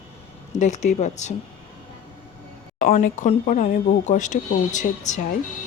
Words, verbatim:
দেখতেই পাচ্ছেন। অনেকক্ষণ পর আমি বহু কষ্টে পৌঁছে যাই।